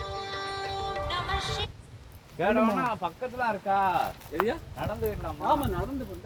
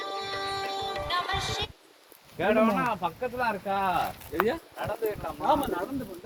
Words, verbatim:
கேடவனா பக்கத்துல இருக்கா? நடந்து போயிடலாமா? ஆமா, நடந்து